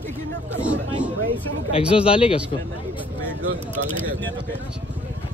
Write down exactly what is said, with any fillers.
Exhaust डालेगा उसको?